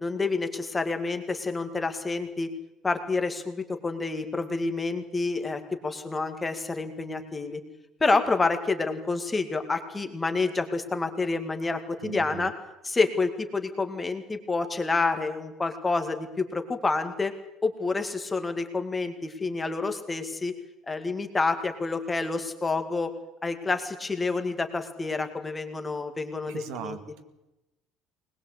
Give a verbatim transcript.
Non devi necessariamente, se non te la senti, partire subito con dei provvedimenti, ehm, che possono anche essere impegnativi, però provare a chiedere un consiglio a chi maneggia questa materia in maniera Mh-mh. quotidiana, se quel tipo di commenti può celare un qualcosa di più preoccupante, oppure se sono dei commenti fini a loro stessi, ehm, limitati a quello che è lo sfogo, ai classici leoni da tastiera come vengono vengono definiti. Esatto.